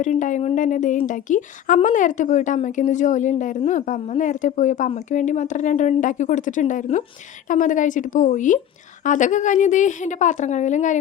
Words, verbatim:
ഉണ്ടായത് കൊണ്ട് തന്നെ ദേ ഉണ്ടാക്കി. അമ്മ നേരത്തെ പോയിട്ട് അമ്മയ്ക്കൊന്ന് ജോലി ഉണ്ടായിരുന്നു. അപ്പോൾ അമ്മ നേരത്തെ പോയി. അപ്പോൾ അമ്മയ്ക്ക് വേണ്ടി മാത്രം രണ്ടെണ്ണം ഉണ്ടാക്കി കൊടുത്തിട്ടുണ്ടായിരുന്നു. അമ്മ അത് കഴിച്ചിട്ട് പോയി. അതൊക്കെ കഴിഞ്ഞ് ദേ എൻ്റെ പാത്രം കഴുകലും കാര്യങ്ങളും